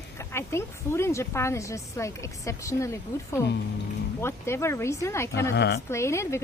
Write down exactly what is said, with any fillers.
I think food in Japan is just like exceptionally good for mm. whatever reason. I cannot uh-huh. explain it because